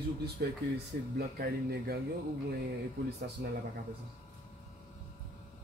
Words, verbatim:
Vous espérez que c'est Blanc Kaline les gangs ou bien la police nationale n'a pas capté ça?